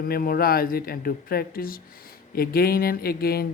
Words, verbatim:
memorize it and to practice again and again